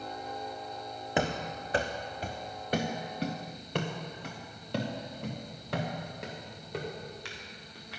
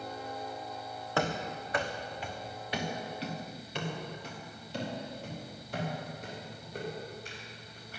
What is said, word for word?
(no speech)